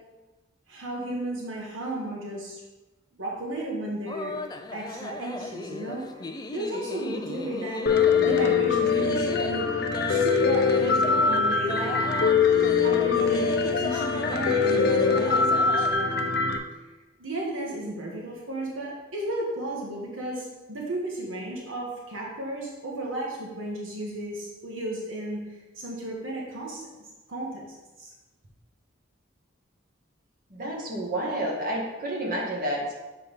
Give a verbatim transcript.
how humans might hum or just rock a little when they're actually anxious, you know? There's also the theory that the vibrations in the The evidence isn't perfect, of course, but it's really plausible because the frequency range of cat purrs overlaps with ranges uses, used in some therapeutic constants, contexts. That's wild. I couldn't imagine that.